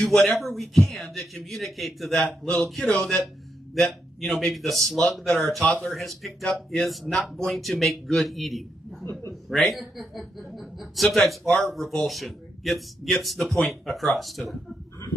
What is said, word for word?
do whatever we can to communicate to that little kiddo that, that you know, maybe the slug that our toddler has picked up is not going to make good eating, right? Sometimes our revulsion gets, gets the point across to them.